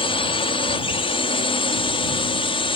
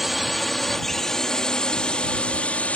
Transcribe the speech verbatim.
(no speech)